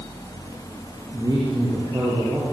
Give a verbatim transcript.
meet in the parallel